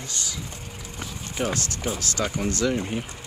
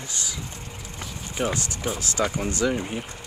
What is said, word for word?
Got, got stuck on zoom here.